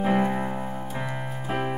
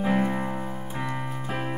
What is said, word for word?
(no speech)